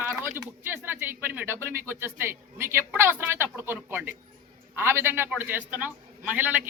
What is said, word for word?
ఆ రోజు బుక్ చేసినా చేయకపోయినా మీ డబ్బులు మీకు వచ్చేస్తాయి, మీకు ఎప్పుడు అవసరమైతే అప్పుడు కొనుక్కోండి. ఆ విధంగా కూడా చేస్తున్నాం. మహిళలకి